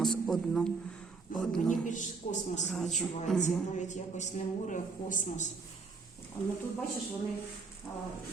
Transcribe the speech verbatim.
Одну. Одну. Мені більш космос відчувається, угу. навіть якось не море, а космос. Ну тут, бачиш, вони